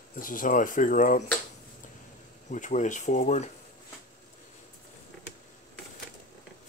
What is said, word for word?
This is how I figure out which way is forward.